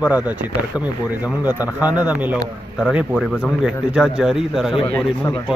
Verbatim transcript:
براده چې تر کومې پورې زمونږ تنخواه نه ده میلاو تر هغې پورې به زمونږ احتجاج جاري تر هغې پورې مونږ